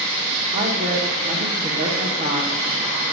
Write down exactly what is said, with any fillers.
I guess nothing is the best of times.